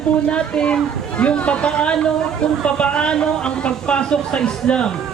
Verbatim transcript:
po natin yung papaano, kung papaano ang pagpasok sa Islam.